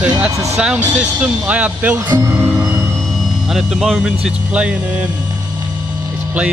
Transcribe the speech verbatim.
That's a sound system I have built, and at the moment it's playing um,